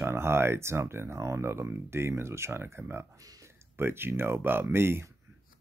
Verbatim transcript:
trying to hide something. I don't know, them demons was trying to come out. But you know about me,